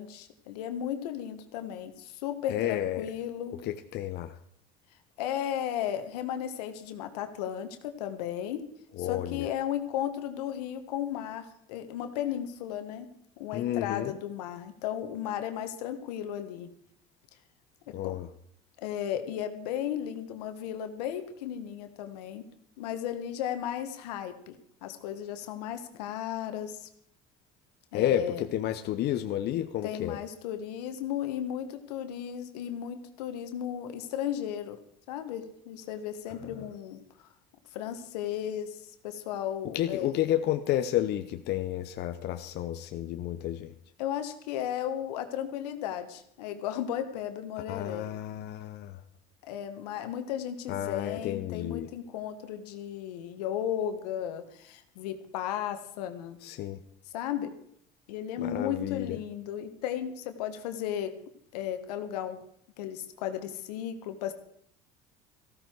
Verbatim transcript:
Ali é muito lindo também, super É, o tranquilo. que que tem lá? É remanescente de Mata Atlântica também, só que Olha. é um encontro do rio com o mar, é uma península, né? Uma entrada Uhum. do mar. Então, o mar é mais tranquilo ali. É co- Ó. é, e é bem lindo, uma vila bem pequenininha também, mas ali já é mais hype. As coisas já são mais caras, É, porque tem mais turismo ali? Como tem que é? mais turismo e muito turismo e muito turismo estrangeiro, sabe? Você vê sempre um francês, O pessoal. que, que- o que é, que acontece ali que tem essa atração assim de muita gente? eu acho que é o, a tranquilidade. É igual Boipeba e Moreré. Ah, É ma- muita gente ah, zen, tem muito entendi. encontro de yoga, vipassana, Sim, sabe? E ele é muito maravilha. lindo. E tem, você pode fazer, é, alugar um, aqueles quadriciclo,